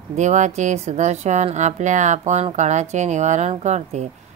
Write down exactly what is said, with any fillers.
देवाचे सुदर्शन आपल्या आपण काळाचे निवारण करते.